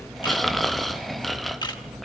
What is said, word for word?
(no speech)